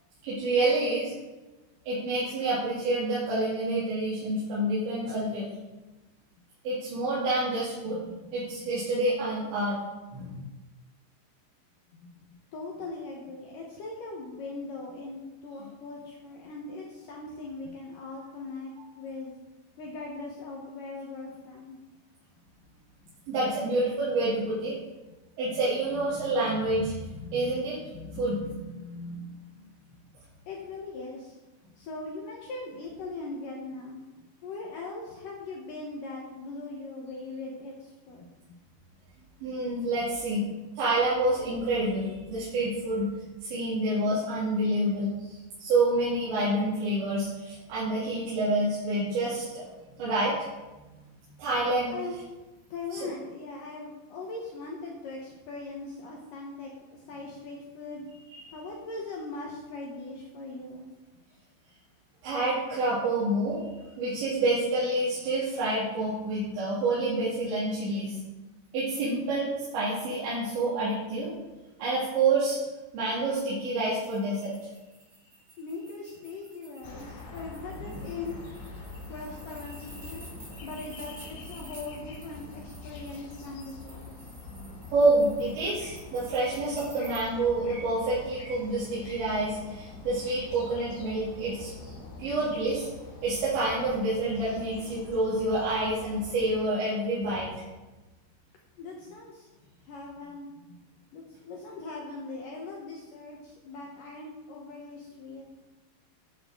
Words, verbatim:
It really is. It makes me appreciate the culinary traditions from different countries. It's more than just food, it's history and art. Totally agree. It's like a window into a culture, and it's something we can all connect with regardless of where we're from. That's a beautiful way to put it. It's a universal language, isn't it? Food. It really is. So, you mentioned Italy and Vietnam. Where else have you been that blew you away with its food? Hmm, let's see. Thailand was incredible. The street food scene there was unbelievable. So many vibrant flavors, and the heat levels were just right. Thailand. Thail- So, Thailand, yeah, I've always wanted to experience authentic Thai street food. Uh, what was a must try dish for you? Pad Krapo Mu, which is basically stir fried pork with uh, holy basil and chilies. It's simple, spicy, and so addictive. And of course, mango sticky rice for dessert. Mango sticky rice. I've had that in restaurants here, but I bet it's a whole different experience mangoes wise. Oh, it is the freshness of the mango, the perfectly cooked sticky rice, the sweet coconut milk. It's pure bliss. It's the kind of dessert that makes you close your eyes and savor every bite. That sounds heaven. That's, that sounds heavenly. I love desserts, but aren't overly sweet.